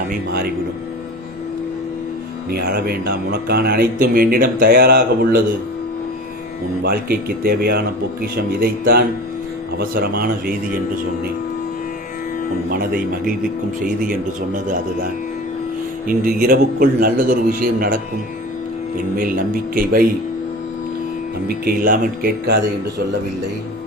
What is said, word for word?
எல்லாமே மாறிவிடும். நீ அழ வேண்டாம், உனக்கான அனைத்தும் என்னிடம் தயாராக உள்ளது. உன் வாழ்க்கைக்கு தேவையான பொக்கிஷம் இதைத்தான் அவசரமான செய்தி என்று சொன்னேன். உன் மனதை மகிழ்விக்கும் செய்தி என்று சொன்னது அதுதான். இன்று இரவுக்குள் நல்லதொரு விஷயம் நடக்கும். என்மேல் நம்பிக்கை வை. நம்பிக்கை இல்லாமல் கேட்காதே என்று சொல்லவில்லை.